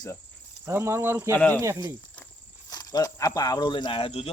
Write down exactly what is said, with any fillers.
હવે મારું મારું ખેત નહીં મેખલી આ પાવડો લઈને આવ્યા જોજો